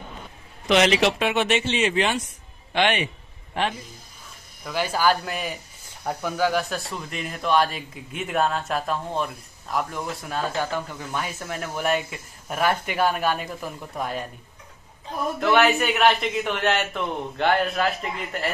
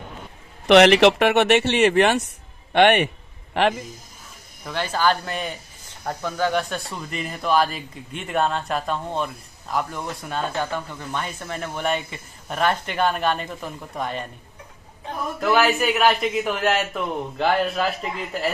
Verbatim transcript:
तो हेलीकॉप्टर को देख लिए बियांश आए अभी। तो गाइस आज मैं आज पंद्रह अगस्त शुभ दिन है, तो आज एक गीत गाना चाहता हूँ और आप लोगों को सुनाना चाहता हूँ, क्योंकि माही से मैंने बोला एक राष्ट्रीय गान गाने को, तो उनको तो आया नहीं। तो गाइस एक राष्ट्रीय गीत हो जाए तो गाय राष्ट्रीय गीत